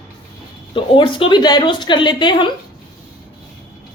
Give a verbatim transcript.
तो ओट्स को भी ड्राई रोस्ट कर लेते हैं हम।